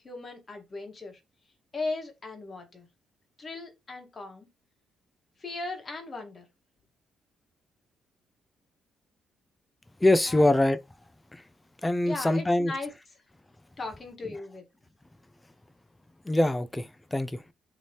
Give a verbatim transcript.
human adventure, air and water, thrill and calm, fear and wonder. Yes, you are And right. And yeah, it's sometimes, nice talking to you with. yeah, okay. Thank you.